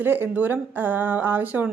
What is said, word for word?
എന്തോരം ആവശ്യമുണ്ട്